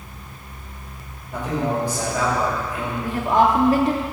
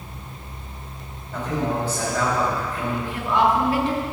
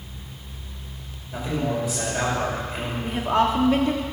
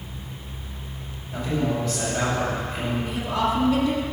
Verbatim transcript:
Nothing more was said about her, and we have often been